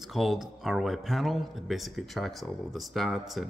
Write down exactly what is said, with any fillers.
It's called R O I panel. It basically tracks all of the stats and